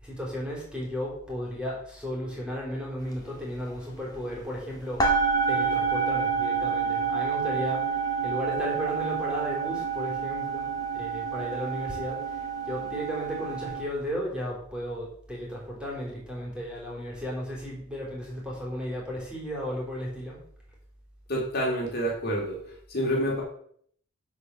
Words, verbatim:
situaciones que yo podría solucionar en menos de un minuto teniendo algún superpoder, por ejemplo, teletransportarme directamente. A mí me gustaría, en lugar de estar esperando en la parada de bus, por ejemplo, eh, para ir a la universidad, yo directamente con un chasquido del dedo ya puedo teletransportarme directamente a la universidad. No sé si de repente se te pasó alguna idea parecida o algo por el estilo. Totalmente de acuerdo. Siempre me